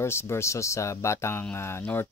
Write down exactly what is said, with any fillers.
versus sa Batang uh, North